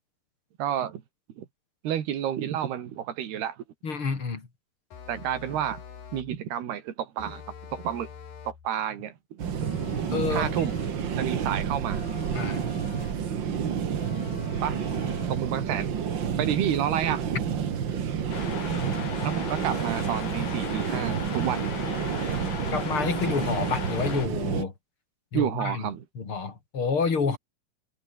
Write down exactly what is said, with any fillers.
ก็เรื่องกินลงกินเหล้ามันปกติอยู่แล้วอืมอืมอืมแต่กลายเป็นว่ามีกิจกรรมใหม่คือตกปลาครับตกปลาหมึกตกปลาอย่างเงี้ยเออห้าทุ่มจะมีสายเข้ามาอ่าปะตกหมึกบางแสนไปดิพี่รออะไรอ่ะแล้วผมก็กลับมาตอนตีสี่ตีห้าทุกวันกลับมานี่คืออยู่หอปะหรือว่าอยู่อยู่หอครับอยู่หอโอ้อยู่